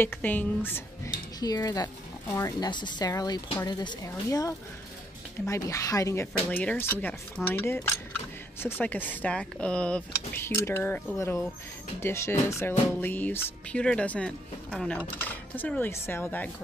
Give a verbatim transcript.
things here that aren't necessarily part of this area. They might be hiding it for later, so we gotta find it. This looks like a stack of pewter little dishes. They're little leaves. Pewter doesn't, I don't know, doesn't really sell that great.